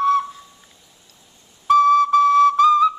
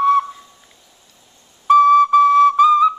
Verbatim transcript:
(no speech)